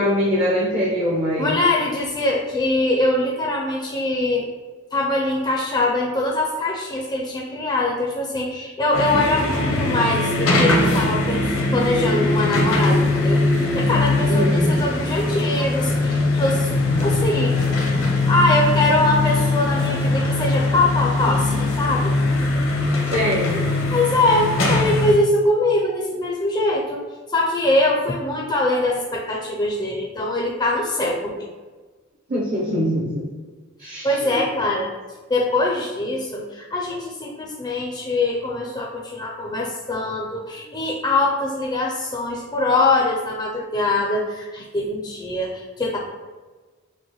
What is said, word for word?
Família, não entendi, mãe. Mulher, ele disse que eu literalmente tava ali encaixada em todas as caixinhas que ele tinha criado. Então, tipo assim, eu, eu era muito mais do que ele tava planejando uma namorada, entendeu? Porque cada pessoa tem seus objetivos, suas, assim, ah, eu quero uma pessoa na minha vida que seja tal, tal, tal, assim, sabe? É. Mas é, ele fez isso comigo, desse mesmo jeito. Só que eu fui muito além das expectativas dele, então ele tá no céu comigo. Pois é, Clara. Depois disso, a gente simplesmente começou a continuar conversando e altas ligações por horas na madrugada. Aí teve um dia que eu tava